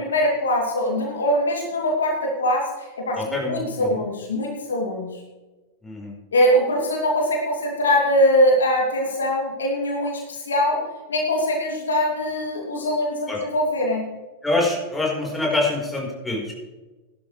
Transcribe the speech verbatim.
primeira classe, ou de ou mesmo numa quarta classe, epá, Ok. são muitos Uhum. alunos, muitos alunos. Uhum. Eh, o professor não consegue concentrar, eh, a atenção em nenhum em especial, nem consegue ajudar, eh, os alunos a Claro. desenvolverem. Eu acho, eu acho uma cena que acho interessante que